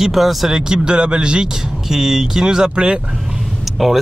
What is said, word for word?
Hein, c'est l'équipe de la Belgique qui, qui nous appelait. On